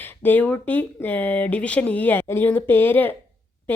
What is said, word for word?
Devutty division E ആയി. എനിക്കൊന്ന് പേര്